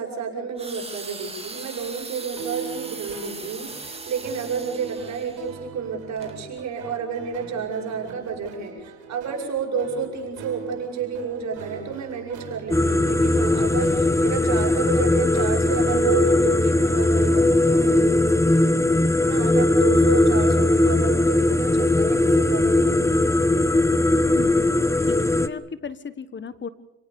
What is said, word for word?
साथ में वो मसला करेगी। मैं दोनों से एक बार नहीं गिराना देती हूँ, लेकिन अगर मुझे लगता है कि उसकी गुणवत्ता अच्छी है और अगर मेरा चार हज़ार का बजट है, अगर सौ दो सौ तीन सौ ऊपर नीचे भी हो जाता है तो मैं मैनेज कर लेती हूँ। लेकिन अगर मेरा चार का बजट है, चार से अगर दो सौ चार सौ मैं आपकी परिस्थिति को ना